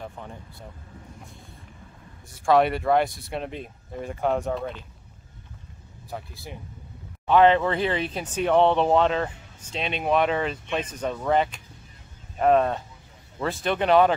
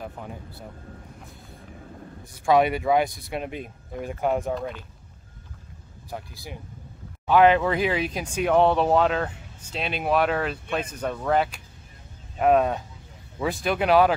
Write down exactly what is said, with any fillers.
stuff on it. So this is probably the driest it's going to be. There are the clouds already. Talk to you soon. All right, we're here. You can see all the water, standing water. This place is a wreck. Uh, we're still going to auto